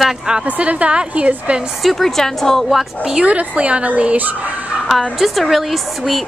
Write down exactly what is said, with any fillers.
exact opposite of that. He has been super gentle, walks beautifully on a leash, um, just a really sweet